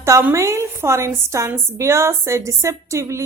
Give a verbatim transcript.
thumbnail, for instance, bears a deceptively